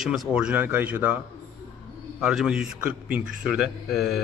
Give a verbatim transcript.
Aracımız orijinal kayışıda. Aracımız yüz kırk bin küsürde. Ee,